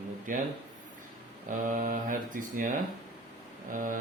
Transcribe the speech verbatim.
Kemudian uh, harddisknya uh,